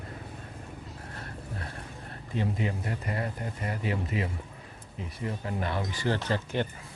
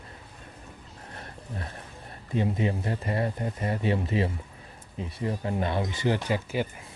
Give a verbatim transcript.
เทียมเทียมแท้แท้แท้แท้เทียมเทียมผีเสื้อกันหนาวผีเสื้อแจ็คเก็ต